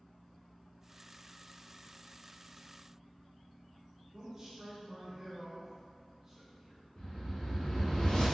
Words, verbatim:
Don't scrape my head off, said the King.